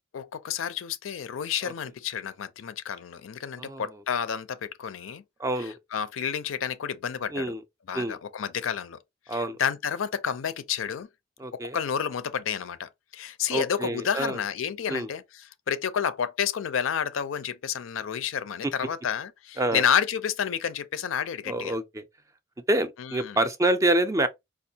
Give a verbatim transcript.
ఒక్కొక్కసారి చూస్తే 'రోహిత్ శర్మ' ఓకే. అనిపిచ్చాడు నాకు మధ్య మధ్య కాలంలో. ఎందుకనంటే పొట్ట ఓహ్! అదంతా పెట్టుకొని అవును. ఆహ్, ఫీల్డింగ్ చేయడానికి కూడా ఇబ్బంది పడ్డాడు హ్మ్. బాగా హ్మ్. ఒక మధ్య కాలంలో. అవును. దాని తర్వాత కమ్‌బ్యాక్ ఇచ్చాడు. ఓకే. ఒక్కొక్కళ్ళ నోరులు మూత పడ్డాయన్నమాట. సీ అదొక ఓకే. ఆ! ఉదాహరణ. ఏంటి హ్మ్. అనంటే ప్రతి ఒక్కళ్ళు ఆ పొట్టేసుకొని నువ్వెలా ఆడతావు అని చెప్పేసన్న 'రోహిత్ శర్మని' తర్వాత ఆ! నేను ఆడి చూపిస్తాను మీకని చెప్పేసని ఆడాడు ఓహ్! గట్టిగా. ఓకే. అంటే ఇంగ హ్మ్. పర్సనాలిటీ అనేది మ్యా